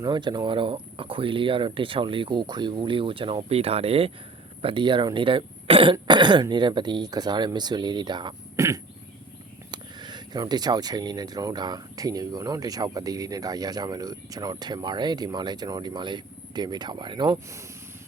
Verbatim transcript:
နော်ကျွန်တော်ကတော့အခွေလေးကတော့တစ်ချောက်လေးကိုခွေဘူးလေးကိုကျွန်တော်ပေးထားတယ်ပတ်တီးကတော့နေတိုင်းနေတဲ့ပတ်တီးကစားတဲ့မစ်ဆွေလေးတွေဒါကျွန်တော်တစ်ချောက်ချိန်လေးနဲ့ကျွန်တော်တို့ဒါထိနေပြီပေါ့နော်တစ်ချောက်ပတ်တီးလေးနဲ့ဒါရကြမယ်လို့ကျွန်တော်ထင်ပါတယ်ဒီမှာလဲကျွန်တော်ဒီမှာလဲတင်ပေးထားပါတယ်နော်